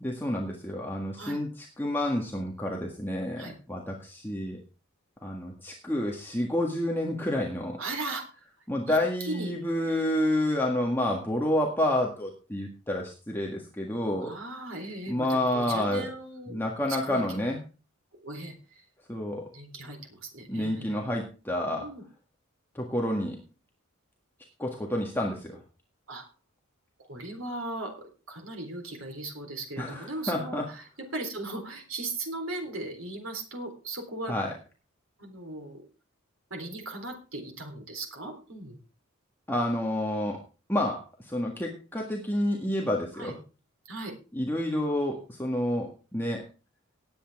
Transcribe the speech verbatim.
で、そうなんですよ。あの、はい。新築マンションからですね、はい。私、あの、築しごじゅうねんくらいの、あら、もう一だい気に。ぶ、あの、まあ、ボロアパートって言ったら失礼ですけど、ああ、ええええ、ま、じゃ、50まあ、年なかなか近いのね、おえ、そう、年季入ってますね。ええ年季の入っええ。たうん。ところに引っ越すことにしたんですよ。あ、これはかなり勇気がいりそうですけれども、でもその、やっぱりその支出の面で言いますと、そこははい。あの、ま、理にかなっていたんですか？うん。あの、まあ、その結果的に言えばですはい。よ、はい。いろいろその、ね